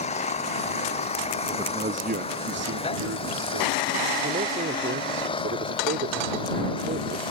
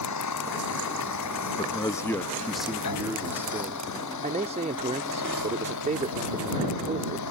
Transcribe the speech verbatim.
Because, yeah, you see from here, it's still... I'm not saying it's weird, but it was a trade that was in my